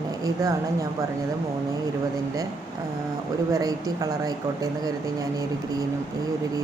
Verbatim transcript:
ഇതാണ് ഞാൻ പറഞ്ഞത് മൂന്ന് ഇരുപതിൻ്റെ ഒരു വെറൈറ്റി കളറായിക്കോട്ടെ എന്ന് കരുതി ഞാൻ ഈ ഒരു ഗ്രീനും ഈ ഒരു